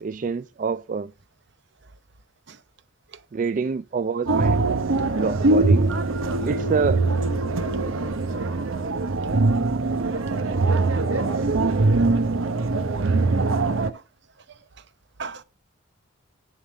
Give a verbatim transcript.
patience of uh, grading was my lo- body. It's uh,